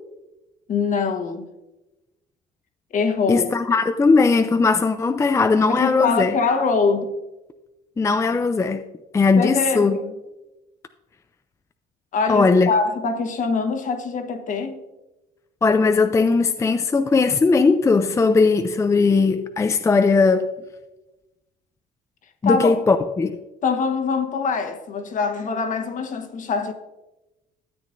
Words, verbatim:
Não, Está errou. errado também, a informação não está errada, não é a Você fala que é Rosé. a Road. Não é a Rosé, é a Jisoo. Certeza? Olha, você Olha, tá, você tá questionando o chat G P T? olha, mas eu tenho um extenso conhecimento sobre, sobre a história do Tá bom. K-pop. Então vamos, vamos pular essa. Vou tirar, vou dar mais uma chance pro chat